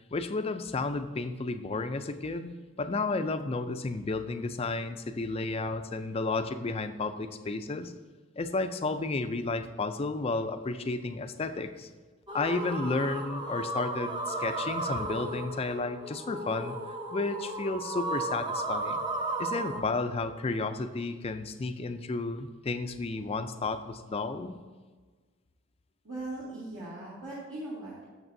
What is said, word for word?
which would have sounded painfully boring as a kid, but now I love noticing building design, city layouts, and the logic behind public spaces. It's like solving a real life puzzle while appreciating aesthetics. I even learned or started sketching some buildings I like just for fun, which feels super satisfying. Isn't it wild how curiosity can sneak in through things we once thought was dull? Well, yeah, but you know what?